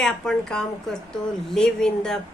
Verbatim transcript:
आपण काम करतो लिव्ह इन द